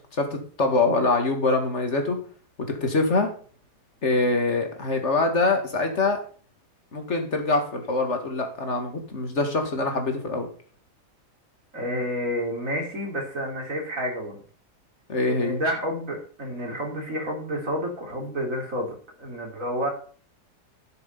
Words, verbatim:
اكتشفت الطبع ولا عيوب ولا مميزاته وتكتشفها، إيه هيبقى بقى ده ساعتها ممكن ترجع في الحوار بقى تقول لا انا ما كنت مش ده الشخص اللي انا حبيته في الاول. آه ماشي، بس انا شايف حاجة برضه، ايه ان هي؟ ده حب، ان الحب فيه حب صادق وحب غير صادق، ان اللي هو